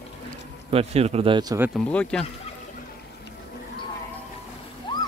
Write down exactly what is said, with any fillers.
Квартира продается в этом блоке.